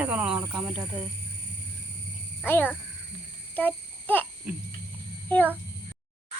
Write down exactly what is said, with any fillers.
നടക്കാൻ പറ്റാത്തത്. അയ്യോ അയ്യോ